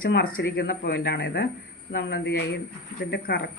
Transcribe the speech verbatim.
മറിച്ചിരിക്കുന്ന പോയിൻ്റാണിത്. നമ്മൾ എന്ത് ചെയ്യുക, ഇതിൻ്റെ കറക്റ്റ്